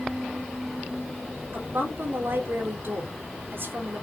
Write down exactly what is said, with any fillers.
A bump on the library door, as from the